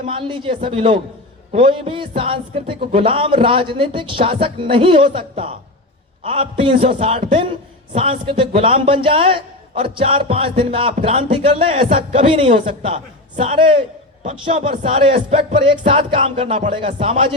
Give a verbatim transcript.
मान लीजिए सभी लोग, कोई भी सांस्कृतिक गुलाम राजनीतिक शासक नहीं हो सकता। आप तीन सौ साठ दिन सांस्कृतिक गुलाम बन जाए और चार पांच दिन में आप क्रांति कर लें, ऐसा कभी नहीं हो सकता। सारे पक्षों पर, सारे एस्पेक्ट पर एक साथ काम करना पड़ेगा। सामाजिक